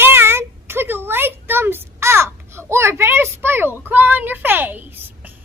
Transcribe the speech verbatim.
And click a like, thumbs up, or a better spiral crawl on your face.